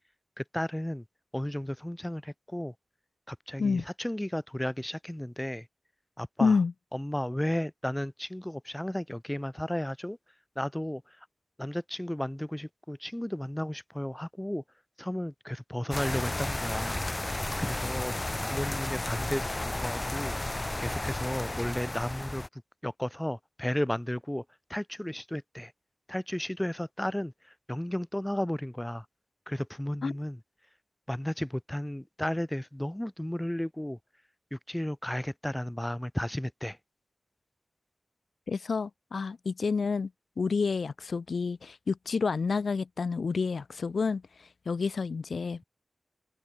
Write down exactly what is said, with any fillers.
그 딸은 어느 정도 성장을 했고, 갑자기 응, 사춘기가 도래하기 시작했는데, 아빠, 응, 엄마, 왜 나는 친구 없이 항상 여기에만 살아야 하죠? 나도 남자친구 만들고 싶고, 친구도 만나고 싶어요 하고, 섬을 계속 벗어나려고 했다는 거야. 그래서 부모님의 반대에도 불구하고, 계속해서 몰래 나무를 부- 엮어서 배를 만들고 탈출을 시도했대. 탈출 시도해서 딸은 영영 떠나가 버린 거야. 그래서 부모님은 만나지 못한 딸에 대해서 너무 눈물을 흘리고 육지로 가야겠다라는 마음을 다짐했대. 그래서, 아, 이제는 우리의 약속이 육지로 안 나가겠다는 우리의 약속은 여기서 이제